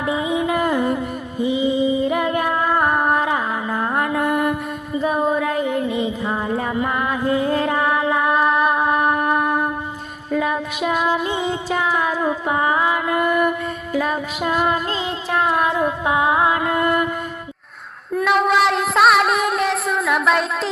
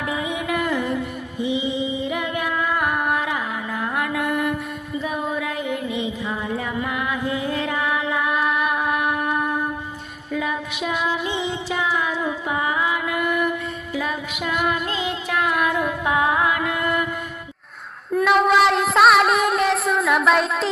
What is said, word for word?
हिरव्या रानानं गौराई निघाल्या माहेराला, लक्ष्मीच्या रूपानं लक्ष्मीच्या रूपानं नऊवारी साडी नेसून बैठी